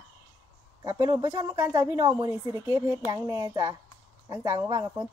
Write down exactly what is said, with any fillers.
กับไปลุ้นไปชมกันใจพี่น้องมือนี่สิริเก็บเพชรยังแน่จ้ะหลังจากเมื่อวานกับฝน